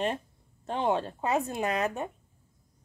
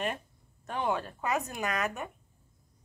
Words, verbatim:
né? Então, olha, quase nada.